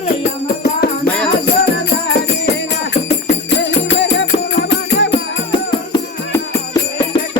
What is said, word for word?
(no speech)